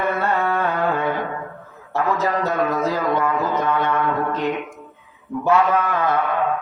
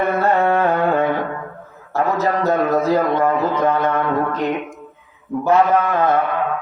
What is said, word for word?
আবু জান্দল রাদিয়াল্লাহু তাআলা আনহুকে বাবা